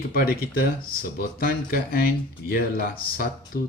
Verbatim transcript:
kepada kita, sebutan ke N ialah satu